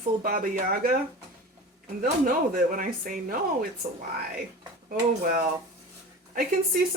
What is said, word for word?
full Baba Yaga, and they'll know that when I say no, it's a lie. Oh well. I can see some